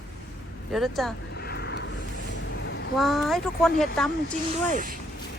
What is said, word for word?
เดี๋ยวเราจะว้ายทุกคนเห็ดดำจริงด้วย